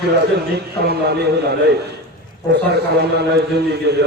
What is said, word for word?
जोंनि खालामनानै होनानै प्रसार खालामनानै जोंनि गेजेराव